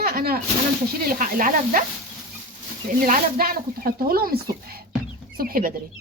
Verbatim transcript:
انا انا مش هشيل العلف ده، لان العلف ده انا كنت حاطه لهم الصبح الصبح بدري.